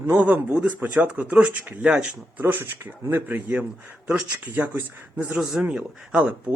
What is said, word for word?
Воно вам буде спочатку трошечки лячно, трошечки неприємно, трошечки якось незрозуміло. Але